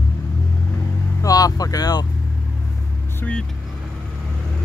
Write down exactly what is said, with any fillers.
Oh, fucking hell. Sweet.